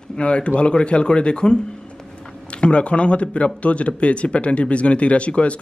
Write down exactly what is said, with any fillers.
একটু ভালো করে খেয়াল করে দেখুন, আমরা খ নং হতে প্রাপ্ত যেটা পেয়েছি প্যাটার্নটির বীজগণিতিক রাশি ক